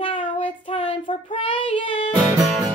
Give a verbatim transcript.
Now it's time for praying.